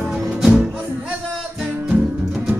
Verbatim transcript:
Wasn't hesitant.